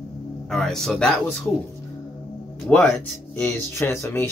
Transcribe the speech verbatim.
All right, so that was who. What is transformation?